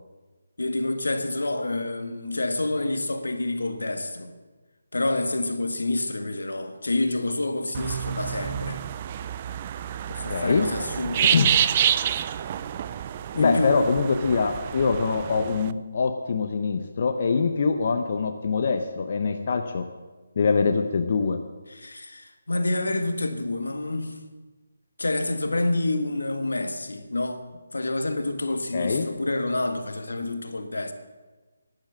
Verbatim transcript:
Io dico, cioè, nel senso no, ehm, cioè solo negli stop ai tiri col destro, però nel senso col sinistro invece no, cioè io gioco solo col sinistro. Ok. Beh, però comunque sia, io sono, ho un ottimo sinistro e in più ho anche un ottimo destro e nel calcio devi avere tutte e due. Ma devi avere tutte e due, ma... mm, cioè nel senso prendi un, un Messi, no? Faceva sempre tutto col sinistro, Ok? pure Ronaldo faceva sempre tutto col destro.